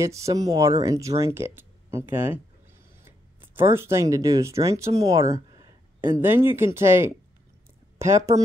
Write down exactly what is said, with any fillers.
Get some water and drink it, okay? First thing to do is drink some water, and then you can take peppermint